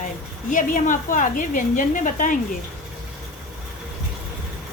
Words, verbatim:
ये अभी हम आपको आगे व्यंजन में बताएंगे।